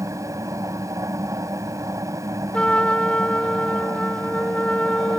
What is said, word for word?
(no speech)